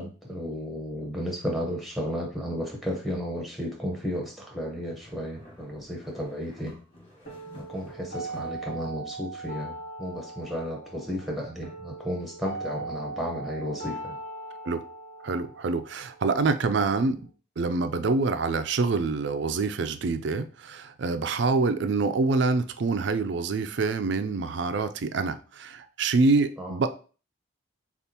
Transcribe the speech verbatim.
وبالنسبة لعدد الشغلات اللي أنا بفكر فيها، أول شي تكون فيه استقلالية شوي بالوظيفة تبعيتي، أكون حاسس حالي كمان مبسوط فيها، مو بس مجرد وظيفة لإلي، أكون مستمتع وأنا عم بعمل هاي الوظيفة. حلو، حلو، حلو. هلأ أنا كمان لمّا بادوّر على شغل وظيفة جديدة، آآ باحاول إنه أولًا تكون هاي الوظيفة من مهاراتي أنا، شيء ب آه